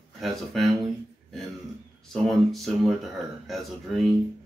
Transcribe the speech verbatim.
has a family and someone similar to her has a dream